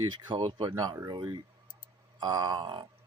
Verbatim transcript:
East Coast, but not really. Uh,